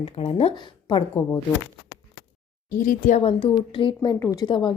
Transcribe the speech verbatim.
ಗಳನ್ನು ಪಡ್ಕೋಬೋದು. ಈ ರೀತಿಯ ಒಂದು ಟ್ರೀಟ್ಮೆಂಟ್ ಉಚಿತವಾಗಿ